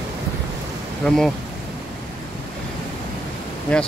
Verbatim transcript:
Alam mo,